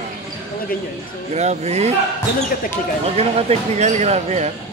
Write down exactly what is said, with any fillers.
Mga ganyan. So, grabe. Ganun ka-technical. Oh, ganun ka-technical, grabe ah.